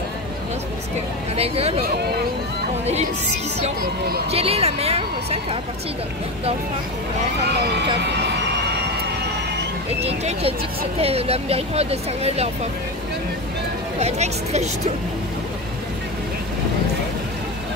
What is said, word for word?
Parce qu'à l'école, on, on a eu une discussion. Quelle est la meilleure recette à la partie d'enfant dans le camp? Il y a quelqu'un qui a dit que c'était l'hamburger de Samuel l'enfant. Patrick, c'est très juteux.